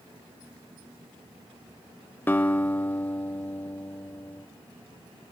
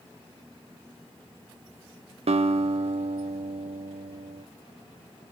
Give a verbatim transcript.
(no speech)